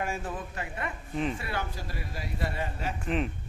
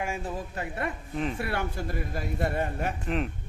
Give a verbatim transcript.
ಹೋಗ್ತಾ ಇದ್ರೆ ಶ್ರೀರಾಮಚಂದ್ರ ಇದ್ದಾರೆ ಅಲ್ಲೇ